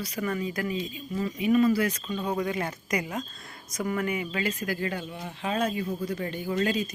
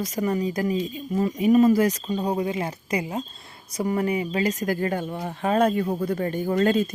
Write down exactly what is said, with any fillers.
So ನಾನು ಇದನ್ನು ಇನ್ನು ಮುಂದುವರಿಸಿಕೊಂಡು ಹೋಗೋದ್ರಲ್ಲಿ ಅರ್ಥ ಇಲ್ಲ. ಸುಮ್ಮನೆ ಬೆಳೆಸಿದ ಗಿಡ ಅಲ್ವಾ, ಹಾಳಾಗಿ ಹೋಗೋದು ಬೇಡ. ಈಗ ಒಳ್ಳೆ ರೀತಿ